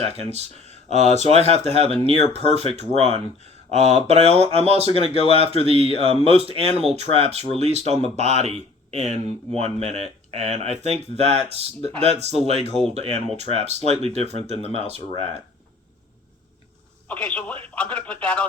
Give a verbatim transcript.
seconds. Uh, so I have to have a near perfect run. Uh, but I, I'm also going to go after the uh, most animal traps released on the body in one minute. And I think that's that's the leg hold animal trap, slightly different than the mouse or rat. Okay, so I'm going to put that on